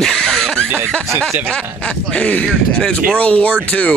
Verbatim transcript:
I ever did since seventy-nine. Since World War Two.